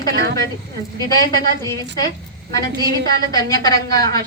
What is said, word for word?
విధేయతగా జీవిస్తే మన జీవితాలు ధన్యకరంగా